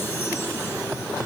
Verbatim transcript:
(no speech)